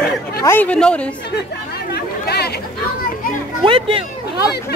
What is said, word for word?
I even noticed. When did... How,